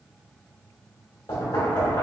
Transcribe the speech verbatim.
(no speech)